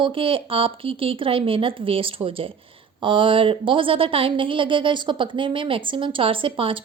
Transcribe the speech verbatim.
हो कि आपकी केक राई मेहनत वेस्ट हो जाए। और बहुत ज़्यादा टाइम नहीं लगेगा इसको पकने में, मैक्सिमम चार से पाँच